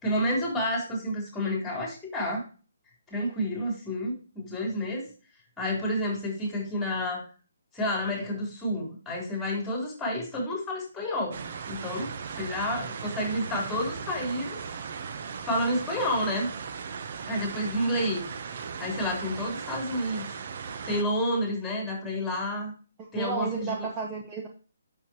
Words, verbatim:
Pelo menos o básico, assim, pra se comunicar, eu acho que dá. Tranquilo, assim, dois meses. Aí, por exemplo, você fica aqui na, sei lá, na América do Sul. Aí você vai em todos os países, todo mundo fala espanhol. Então, você já consegue visitar todos os países falando espanhol, né? Aí depois inglês. Aí, sei lá, tem todos os Estados Unidos. Tem Londres, né? Dá pra ir lá. Tem Tem algumas onde que dá pra regiões. fazer mesmo.